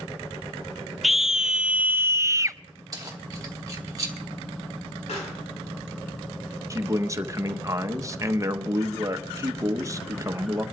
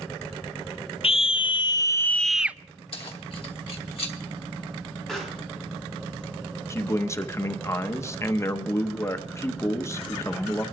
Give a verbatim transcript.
Keyblings are cunning eyes, and their blue-black pupils become lucky.